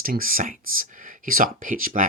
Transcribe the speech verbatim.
sights. He saw pitch black